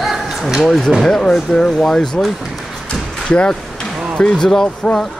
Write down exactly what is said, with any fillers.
Avoids a hit right there wisely. Jack feeds it out front.